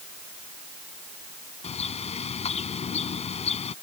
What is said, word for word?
(no speech)